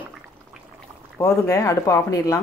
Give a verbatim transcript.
போதுங்க, அடுப்பு ஆஃப் பண்ணிடலாம்.